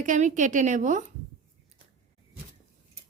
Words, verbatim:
আমি কেটে নেব।